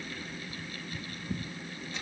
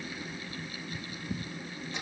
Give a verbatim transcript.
(no speech)